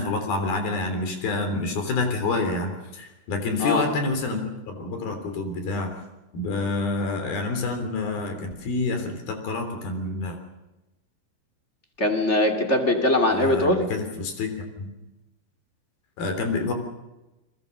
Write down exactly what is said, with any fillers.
بطلع بالعجلة يعني مش ك... مش واخدها كهواية يعني. لكن في وقت اه. تاني مثلا بقرأ كتب بتاع ب... يعني مثلا آه، كان في آخر كتاب قرأته كان كان كتاب بيتكلم عن ايه آه، بتقول؟ لكاتب فلسطيني. آه، كان بيقرأ